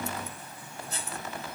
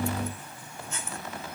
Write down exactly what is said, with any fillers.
(no speech)